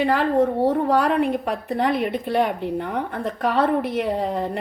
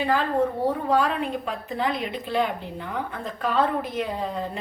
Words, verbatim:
நாள் ஒரு ஒரு வாரம் நீங்கள் பத்து நாள் எடுக்கலை அப்படின்னா அந்த காருடைய